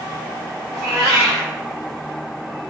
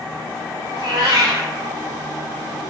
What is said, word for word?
(no speech)